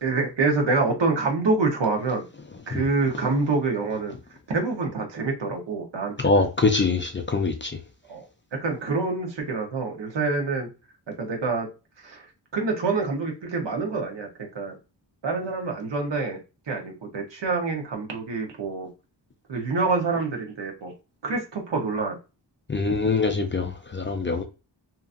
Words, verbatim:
예- 그래서 내가 어떤 감독을 좋아하면 그 감독의 영화는 대부분 다 재밌더라고, 나한테는. 어, 그지. 진짜 그런 거 있지. 약간 그런 식이라서 요새는 약간 내가 근데 좋아하는 감독이 그렇게 많은 건 아니야. 그러니까 다른 사람을 안 좋아한다는 게 아니고 내 취향인 감독이 뭐 그 유명한 사람들인데 뭐 크리스토퍼 놀란 음, 여진병. 그 사람 명.